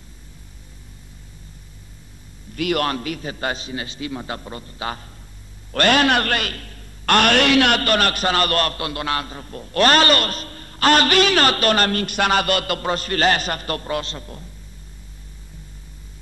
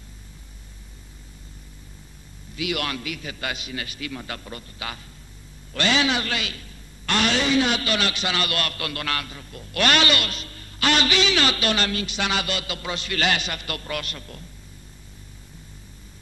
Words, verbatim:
δύο αντίθετα συναισθήματα πρώτα. Ο ένας λέει αδύνατο να ξαναδώ αυτόν τον άνθρωπο, ο άλλος αδύνατο να μην ξαναδώ το προσφυλές αυτό πρόσωπο.